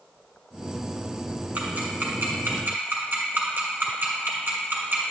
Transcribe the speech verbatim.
(no speech)